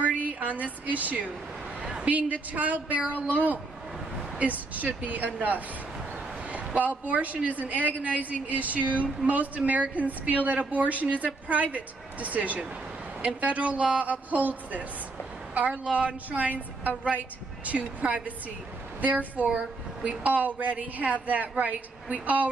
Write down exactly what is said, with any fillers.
on this issue. Being the childbearer alone is should be enough. While abortion is an agonizing issue, most Americans feel that abortion is a private decision, and federal law upholds this. Our law enshrines a right to privacy. Therefore, we already have that right. We already